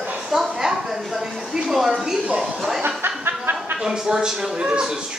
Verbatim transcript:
Stuff happens. I mean, people are people, right? You know? Unfortunately, this is true.